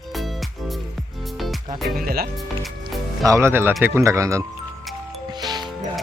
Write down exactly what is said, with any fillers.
का फेकून दिला? चावला त्याला, फेकून टाकला.